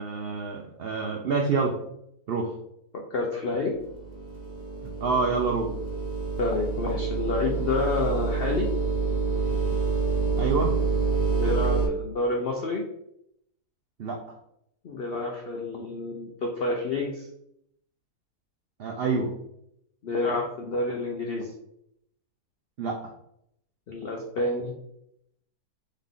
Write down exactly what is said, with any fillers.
آه آه ماشي يلا روح. فكرت في لعيب؟ اه يلا روح. طيب ماشي، اللعيب ده حالي؟ ايوه. بيلعب في الدوري المصري؟ لا. بيلعب في التوب فايف ليجز؟ آه ايوه. بيلعب في الدوري الإنجليزي؟ لا. الأسباني؟